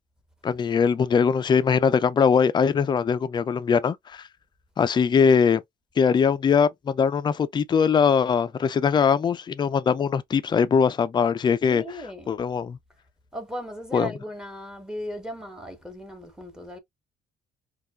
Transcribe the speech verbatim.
a nivel mundial conocido. Imagínate, acá en Paraguay hay restaurantes de comida colombiana, así que quedaría un día mandarnos una fotito de las recetas que hagamos y nos mandamos unos tips ahí por WhatsApp a ver si es que Sí. podemos, O podemos hacer podemos. alguna videollamada y cocinamos juntos. Algo.